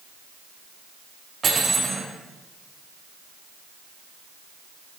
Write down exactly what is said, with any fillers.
(no speech)